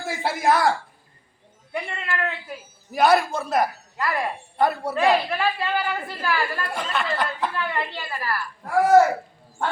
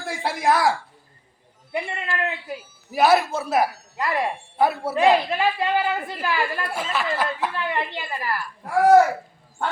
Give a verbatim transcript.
சரியா? என்னுடைய நடவடிக்கை நீ யாருக்கு பிறந்த? யாரு யாருக்கு பிறந்த? இதெல்லாம் தேவையான விஷயம். இதெல்லாம்